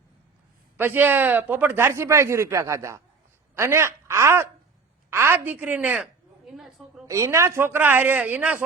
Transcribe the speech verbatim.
પછી પોપટ ધારસીભાઈ રૂપિયા ખાધા. અને આ આ દીકરીને એના છોકરા હારે એના